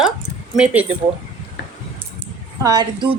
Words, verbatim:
মেপে দেবো। আর দুধ